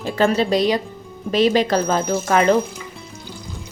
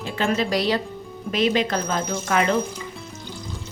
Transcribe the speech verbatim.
ಯಾಕಂದರೆ ಬೇಯ ಬೇಯಬೇಕಲ್ವ ಅದು ಕಾಳು.